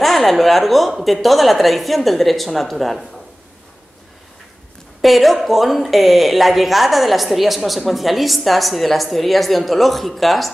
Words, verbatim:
a lo largo de toda la tradición del derecho natural. Pero con eh, la llegada de las teorías consecuencialistas y de las teorías deontológicas,